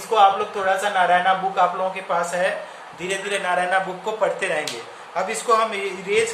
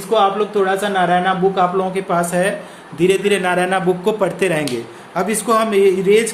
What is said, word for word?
इसको आप लोग थोड़ा सा नारायणा बुक आप लोगों के पास है, धीरे धीरे नारायणा बुक को पढ़ते रहेंगे। अब इसको हम इरेज